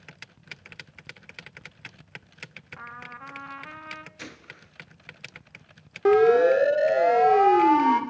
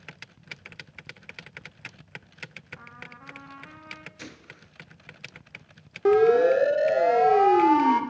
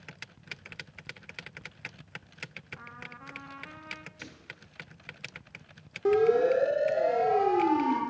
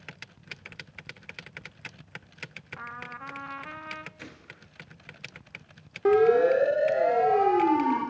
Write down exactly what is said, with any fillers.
(no speech)